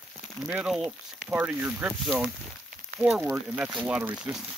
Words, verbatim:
middle part of your grip zone forward, and that's a lot of resistance.